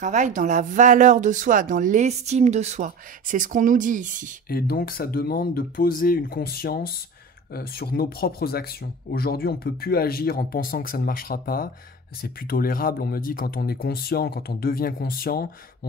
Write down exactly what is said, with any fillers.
travaille dans la valeur de soi, dans l'estime de soi. C'est ce qu'on nous dit ici. Et donc, ça demande de poser une conscience euh, sur nos propres actions. Aujourd'hui, on ne peut plus agir en pensant que ça ne marchera pas. C'est plus tolérable, on me dit, quand on est conscient, quand on devient conscient, on